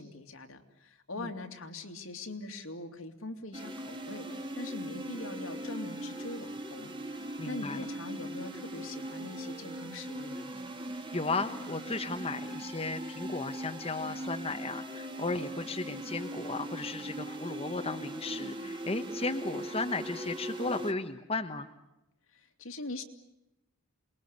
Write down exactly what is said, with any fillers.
叠加的。偶尔呢，尝试一些新的食物，可以丰富一下口味，但是没必要要专门去追网红。那你明白了。日常有没有特别喜欢的一些健康食物呢？有啊，我最常买一些苹果啊、香蕉啊、酸奶啊，偶尔也会吃一点坚果啊，或者是这个胡萝卜当零食。诶，坚果、酸奶这些吃多了会有隐患吗？其实你